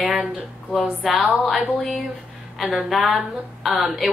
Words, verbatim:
and Glozell, I believe, and then them. Um, it